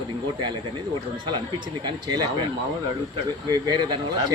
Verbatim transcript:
ఇంకోటి వేయలేదు అనేది ఒకటి రెండు సార్లు అనిపించింది కానీ చేయలేకపోయాను. మామూలు అడుగుతాడు వేరే దానివల్ల